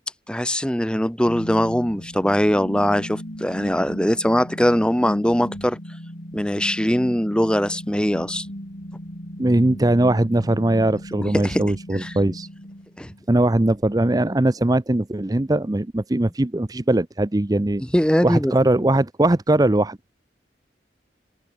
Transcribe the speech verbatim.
تحس ان الهنود دول دماغهم مش طبيعية والله. شفت يعني، سمعت كده ان هم عندهم اكتر من عشرين لغة رسمية اصلا. انت انا واحد نفر ما يعرف شغله ما يسوي شغل كويس. انا واحد نفر، انا انا سمعت انه في الهند ما ما في ما في ما فيش بلد هذه يعني. يعني واحد بس. قرر واحد واحد قرر لوحده.